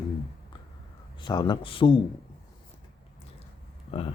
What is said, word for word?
สาวนักสู้